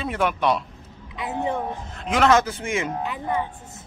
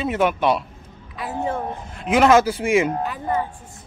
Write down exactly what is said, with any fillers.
You don't know. I know. You know how to swim. I know how to swim.